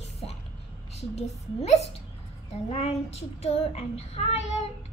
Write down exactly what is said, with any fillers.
said. She dismissed the lion tutor and hired